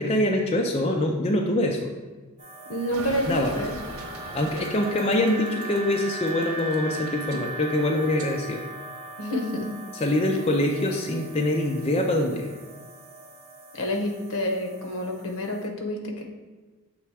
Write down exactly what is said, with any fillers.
¿Qué te habían hecho eso? No, yo no tuve eso. Nunca me han hecho Nada. eso. Aunque, es que aunque me hayan dicho que hubiese sido bueno como comerciante informal, creo que igual lo hubiera agradecido. Salí del colegio sin tener idea para dónde ir. Elegiste como lo primero que tuviste que...